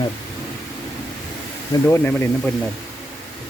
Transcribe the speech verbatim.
ครับนั่นโดนไหนมาเล่นน้ำเพิ่นแบบ